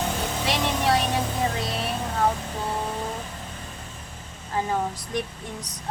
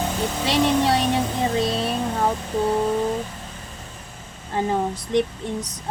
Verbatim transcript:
I-clean ninyo inyong earring how to ano, sleep in